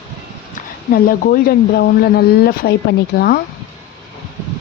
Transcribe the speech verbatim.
நல்லா கோல்டன் ப்ரௌனில் நல்லா ஃப்ரை பண்ணிக்கலாம்.